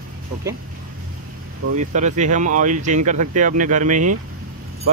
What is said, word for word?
Okay, तो इस तरह से हम ऑयल चेंज कर सकते हैं अपने घर में ही।